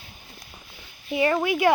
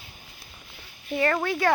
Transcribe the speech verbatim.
Here we go.